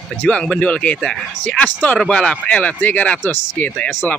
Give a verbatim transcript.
pejuang bendul kita si Astor balap L tiga ratus kita. Selamat